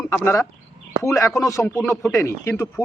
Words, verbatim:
আপনারা ফুল এখনও সম্পূর্ণ ফোটেনি, কিন্তু ফুল